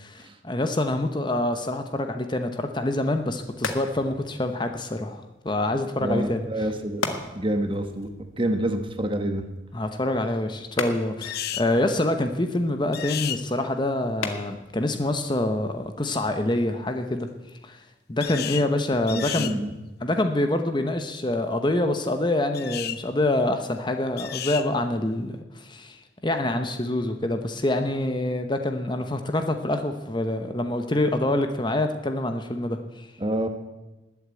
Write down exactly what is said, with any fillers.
انا اصلا انا هموت آه، الصراحه اتفرج عليه تاني. اتفرجت عليه زمان بس كنت صغير فما كنتش فاهم حاجه الصراحه، فعايز اتفرج عليه اه تاني. لا يا اسطى، جامد اصلا، جامد، لازم تتفرج عليه ده. هتفرج عليه يا باشا ان شاء الله. آه، يس بقى كان في فيلم بقى تاني الصراحه ده، كان اسمه يس قصه عائليه حاجه كده. ده كان ايه يا باشا؟ ده كان ده كان بي برضه بيناقش آه، قضيه، بس قضيه يعني مش قضيه احسن حاجه، قضيه بقى عن ال... يعني عن الشذوذ وكده. بس يعني ده كان انا افتكرتك في الاخر في... لما قلت لي القضايا الاجتماعيه هتتكلم عن الفيلم ده. اه